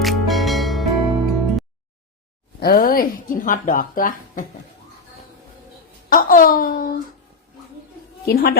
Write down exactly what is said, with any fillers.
เอ้ยกินฮอทดอกตัวโอ้โอกินฮอทดอก